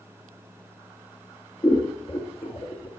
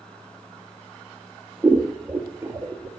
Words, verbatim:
(no speech)